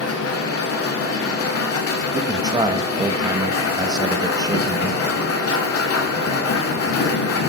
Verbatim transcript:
You can try full-time outside of it, certainly.